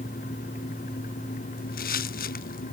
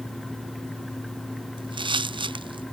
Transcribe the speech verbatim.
(no speech)